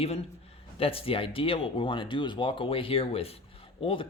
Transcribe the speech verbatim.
even. That's the idea. What we want to do is walk away here with all the